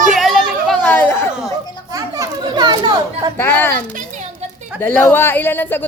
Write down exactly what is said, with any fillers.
Hindi alam yung pangalan. Dan. Dalawa. Ilan ang sagot